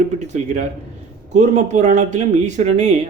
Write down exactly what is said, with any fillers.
குறிப்பிட்டு சொல்கிறார். கூர்ம புராணத்திலும் ஈஸ்வரனே